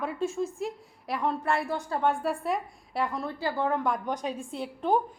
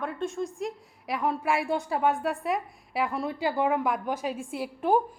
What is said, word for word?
আবার একটু শুইছি, এখন প্রায় দশটা বাজতেছে। এখন ওইটা গরম ভাত বসাই দিছি একটু,